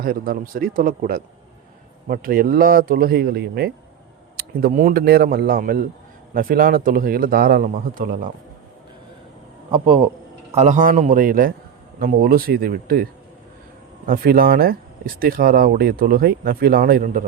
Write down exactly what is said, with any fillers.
இருந்தாலும் சரி தொழக்கூடாது. மற்ற எல்லா தொழுகைகளையுமே இந்த மூன்று நேரம் அல்லாமல் நஃபிலான தொழுகைகளை தாராளமாக தொழலாம். அப்போது அழகான முறையில் நம்ம ஒழு செய்து விட்டு நஃபிலான இஸ்திகாராவுடைய தொழுகை, நஃபிலான இரண்டு